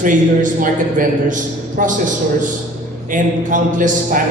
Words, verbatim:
traders, market vendors, processors, and countless